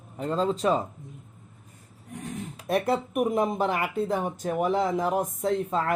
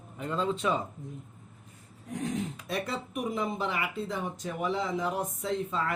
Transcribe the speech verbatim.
এই কথা বুঝছো? একাত্তর নাম্বার আকীদা হচ্ছে ওয়ালা নারাস সাইফা